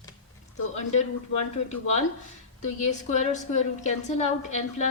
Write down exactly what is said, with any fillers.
तो under root one twenty one, तो ये स्क्वायर और square root cancel out, N plus